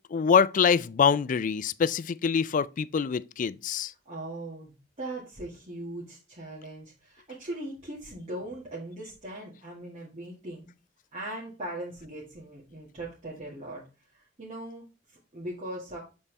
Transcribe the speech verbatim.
work life boundary specifically for people with kids. Oh, that's a huge challenge. Actually, kids don't understand I'm in a meeting and parents gets in, interrupted a lot. You know, f- because uh,